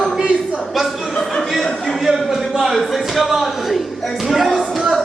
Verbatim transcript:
Бастують студентів, як подимаються, екскаватори.